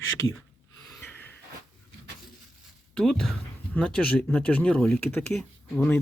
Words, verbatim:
шків. Тут натяжі, натяжні ролики такі, вони